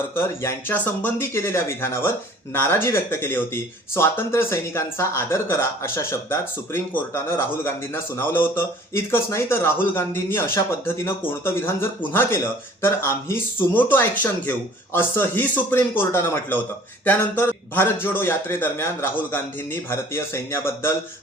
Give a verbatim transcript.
यांच्या संबंधी केलेल्या विधानावर नाराजी व्यक्त केली होती। स्वातंत्र्य सैनिकांचा आदर करा अशा शब्दात सुप्रीम कोर्टानं राहुल गांधींना सुनावलं होतं। इतकंच नाही तर राहुल गांधींनी अशा पद्धतीनं कोणतं विधान जर पुन्हा केलं तर आम्ही सुमोटो ऍक्शन घेऊ असंही सुप्रीम कोर्टानं म्हटलं होतं। त्यानंतर भारत जोडो यात्रेदरम्यान राहुल गांधींनी भारतीय सैन्याबद्दल